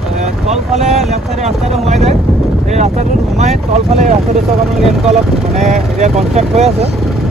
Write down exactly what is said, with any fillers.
তলফালে লেফ্ট চাইডে ৰাস্তাটো সোমাই যায় এই ৰাস্তাটোত সোমাই তলফালে ৰাস্তাটো চাওক আপোনালোকে এনেকুৱা অলপ মানে এতিয়া কনষ্ট্ৰাক্ট হৈ আছে